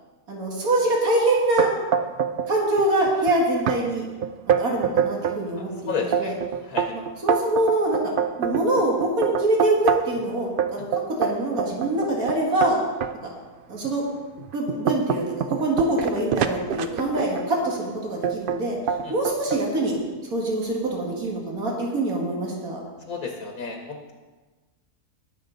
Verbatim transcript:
あの掃除が大変な環境が部屋全体にあのあるのかなというふうに思っていそうですて、ね。はい。そもそものなんか物をここに決めておくっていうのをあの確固たるものが自分の中であれば、なんかその部分っていうのがここにどこ置けばいいんだろうっていう考えをカットすることができるので、もう少し楽に掃除をすることができるのかなっていうふうには思いました。そうですよね。も